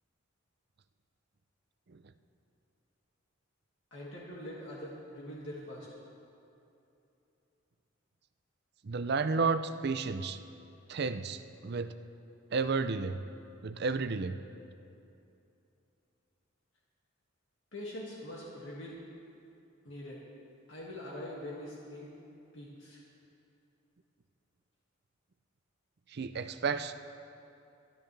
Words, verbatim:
I tend to let others reveal their past. The landlord's patience thins with ever delay, with every delay. Patience must reveal needed. I will arrive when his need peaks. He expects